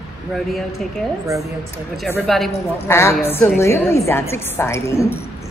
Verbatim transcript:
rodeo tickets. Rodeo tickets. Which everybody will want rodeo Absolutely. tickets. Absolutely, that's exciting.